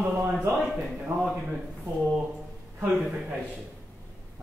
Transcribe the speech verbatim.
underlines, I think, an argument for codification.